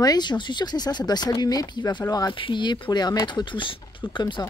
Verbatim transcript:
Oui, j'en suis sûre, c'est ça, ça doit s'allumer, puis il va falloir appuyer pour les remettre tous, truc comme ça.